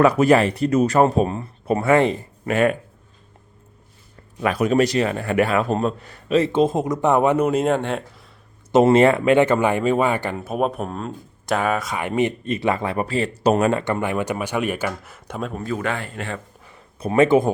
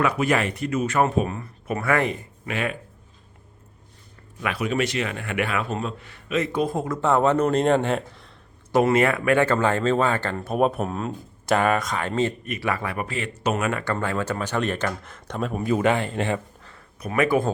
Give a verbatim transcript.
หลักผู้ใหญ่ที่ดูช่องผมผมให้นะฮะหลายคนก็ไม่เชื่อนะฮะเดี๋ยวหาผมแบบเอ้ยโกหกหรือเปล่าว่าโน่นนี่นั่นฮะตรงเนี้ยไม่ได้กำไรไม่ว่ากันเพราะว่าผมจะขายมีดอีกหลากหลายประเภทตรงนั้นนะกำไรมันจะมาเฉลี่ยกันทำให้ผมอยู่ได้นะครับผมไม่โกหก